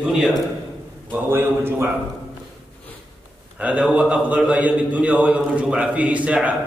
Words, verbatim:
الدنيا وهو يوم الجمعة. هذا هو أفضل أيام الدنيا وهو يوم الجمعة، فيه ساعة